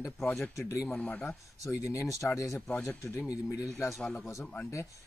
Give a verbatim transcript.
అంటే project dream అనమాట. So ఇది నేను స్టార్ట్ చేసే ప్రాజెక్ట్ డ్రీమ్. ఇది మిడిల్ క్లాస్ వాళ్ళ కోసం, అంటే